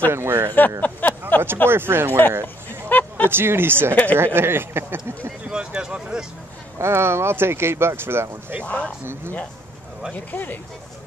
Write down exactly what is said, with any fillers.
boyfriend wear it here? Let your boyfriend wear it. It's unisex, right there. What do you guys want for this? Um, I'll take eight bucks for that one. Eight bucks? Mm-hmm. Yeah. Like You're it. kidding.